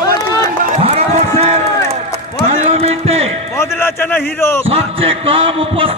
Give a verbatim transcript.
ভারতবর্ষের পার্লামেন্টে বদলাচ্ছে না হিরো সবচেয়ে কম উপস্থিত